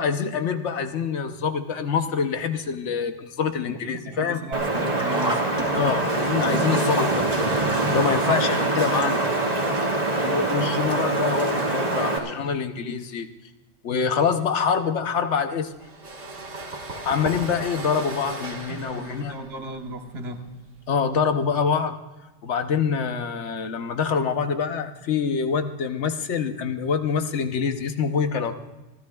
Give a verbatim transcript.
عايزين امير بقى، عايزين الضابط بقى المصري اللي حبس الضابط الانجليزي، فاهم؟ اه عايزين عايزين الضابط ده، ده ما ينفعش كده معانا. والجنرال بقى واحد الجنرال الانجليزي، وخلاص بقى حرب بقى حرب على الاسم. عمالين بقى ايه ضربوا بعض من هنا وهنا. ضرب كده اه ضربوا بقى بعض. وبعدين آه، لما دخلوا مع بعض بقى في واد ممثل واد ممثل انجليزي اسمه بوي كلام.